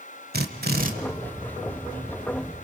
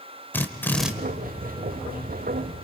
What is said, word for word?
(no speech)